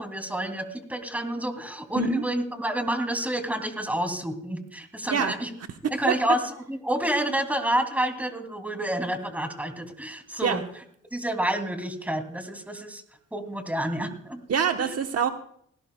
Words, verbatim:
und wir sollen ja Feedback schreiben und so. Und mhm. übrigens, wir machen das so, ihr könnt euch was aussuchen. Das sagt ja. ihr nämlich, ihr könnt euch aussuchen, ob ihr ein Referat haltet und worüber ihr ein Referat haltet. So, ja. diese Wahlmöglichkeiten, das ist, das ist hochmodern, ja. Ja, das ist auch